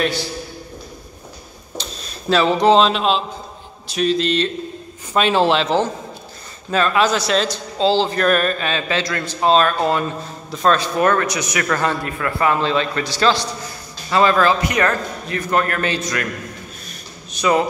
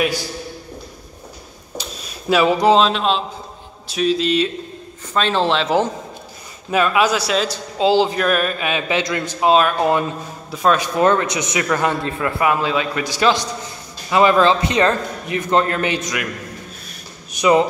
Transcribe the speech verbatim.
Now we'll go on up to the final level. Now, as I said, all of your uh, bedrooms are on the first floor, which is super handy for a family like we discussed. However, up here, you've got your maid's room. So